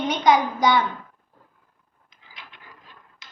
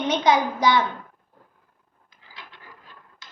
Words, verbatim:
కలుపుదాం.